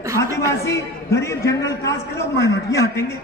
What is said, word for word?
आदिवासी, गरीब, general caste के लोग, माइनॉरिटी हटेंगे।